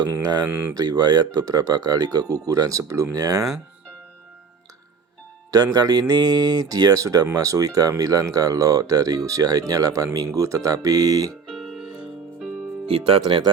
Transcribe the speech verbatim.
dengan riwayat beberapa kali keguguran sebelumnya. Dan kali ini dia sudah memasuki kehamilan kalau dari usia haidnya delapan minggu, tetapi kita ternyata